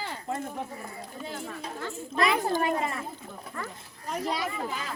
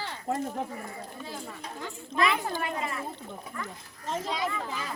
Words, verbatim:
குழந்தை